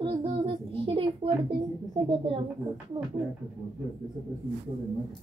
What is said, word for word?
Los dos es gira y fuerte. Cállate la boca. No.